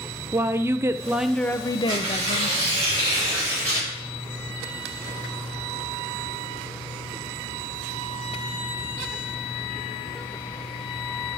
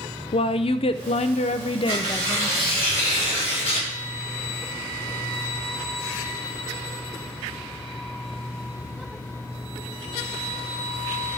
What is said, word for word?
Why, you get blinder every day, Bevan.